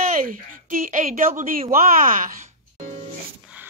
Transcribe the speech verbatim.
D A W D Y.